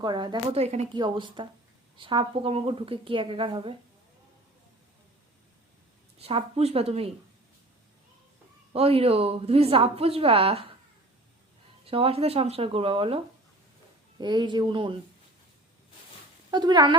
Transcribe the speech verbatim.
করা। দেখো তো এখানে কি অবস্থা, সাপ পোকামাকড় ঢুকে কি একাকার হবে। সাপ পুষবা তুমি? ও হিরো, তুমি সাপ পুষবা? সবার সাথে সংসার করবা বলো? এই যে উনুন, তুমি রান্না